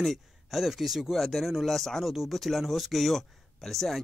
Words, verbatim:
hadafkiisu ku aadan inuu laascanood uu Puntland hoos geeyo balse